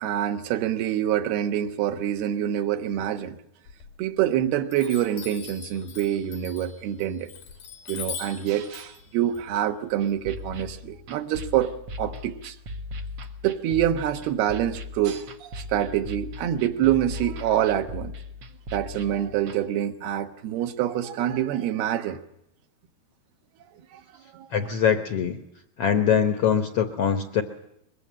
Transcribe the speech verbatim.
and suddenly you are trending for reason you never imagined. People interpret your intentions in way you never intended, you know, and yet you have to communicate honestly, not just for optics. The P M has to balance truth, strategy, and diplomacy all at once. That's a mental juggling act most of us can't even imagine. Exactly. And then comes the constant